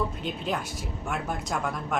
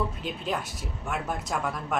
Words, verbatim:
ফিরে ফিরে আসছে, বারবার চা বাগান